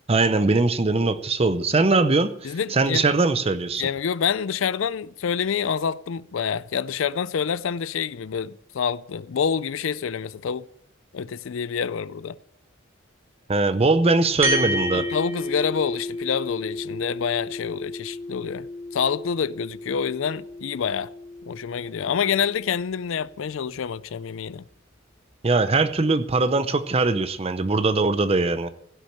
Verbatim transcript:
Aynen benim için dönüm noktası oldu. Sen ne yapıyorsun? Bizde Sen Cem, dışarıdan mı söylüyorsun? Cem, yo ben dışarıdan söylemeyi azalttım bayağı. Ya dışarıdan söylersem de şey gibi böyle sağlıklı. Bowl gibi şey söylüyorum mesela, tavuk ötesi diye bir yer var burada. He, bol ben hiç söylemedim daha. Tavuk ızgara bowl işte, pilav da oluyor içinde. Bayağı şey oluyor, çeşitli oluyor. Sağlıklı da gözüküyor, o yüzden iyi bayağı. Hoşuma gidiyor. Ama genelde kendim de yapmaya çalışıyorum akşam yemeğini. Ya her türlü paradan çok kâr ediyorsun bence. Burada da orada da yani.